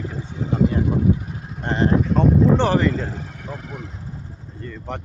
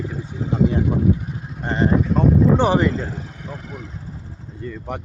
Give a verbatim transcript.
আমি এখন সম্পূর্ণভাবে ইন্টারভিউ সম্পূর্ণ যে